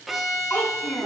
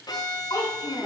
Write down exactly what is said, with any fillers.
Action!